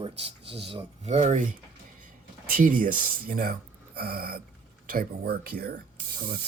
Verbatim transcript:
This is a very tedious, you know, uh, type of work here. So let's